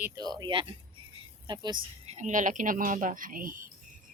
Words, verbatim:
Dito, yan. Tapos, ang lalaki ng mga bahay.